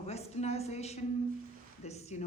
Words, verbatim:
Westernization, this, you know,